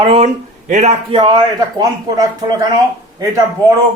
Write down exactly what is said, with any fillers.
কারণ এরা কি হয়, এটা কম প্রোডাক্ট হলো কেন, এটা বড়